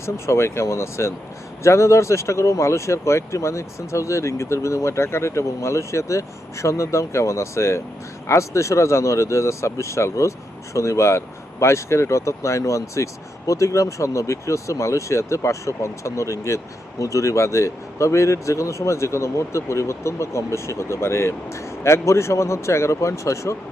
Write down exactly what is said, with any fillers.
সবাই কেমন আছেন? জানিয়ে দেওয়ার চেষ্টা করব মালয়েশিয়ার কয়েকটি মানি এক্সচেঞ্জ হাউসে রিঙ্গিতের বিনিময়ে টাকা রেট এবং মালয়েশিয়াতে স্বর্ণের দাম কেমন আছে। আজ তেসরা জানুয়ারি দুই হাজার ছাব্বিশ সাল রোজ শনিবার বাইশ ক্যারেট অর্থাৎ নাইন ওয়ান সিক্স প্রতি গ্রাম স্বর্ণ বিক্রি হচ্ছে মালয়েশিয়াতে পাঁচশো পঞ্চান্ন রিঙ্গিত মজুরি বাদে। তবে এই রেট যে কোনো সময় যে কোনো মুহূর্তে পরিবর্তন বা কম বেশি হতে পারে। এক ভরি সমান হচ্ছে এগারো পয়েন্ট ছয়শো